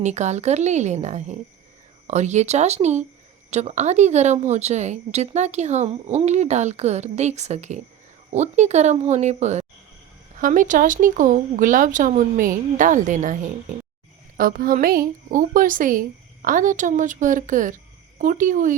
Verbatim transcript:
निकाल कर ले लेना है। और ये चाशनी जब आधी गर्म हो जाए, जितना कि हम उंगली डालकर देख सके, उतनी गर्म होने पर हमें चाशनी को गुलाब जामुन में डाल देना है। अब हमें ऊपर से आधा चम्मच भरकर कूटी हुई